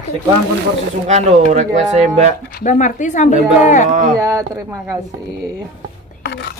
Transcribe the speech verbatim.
Sekarang pun porsi sungkan loh, request saya Mbak. Mbak Marti sambil ya. Iya, terima kasih.